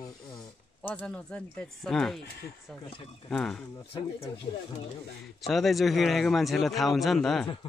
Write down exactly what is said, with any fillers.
सधैँ जोखिरहेको मान्छेलाई थाहा हुन्छ नि त